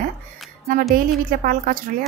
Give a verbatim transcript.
நம்ம டெய்லி வீட்டில் பால் காய்ச்சறோம் இல்லையா,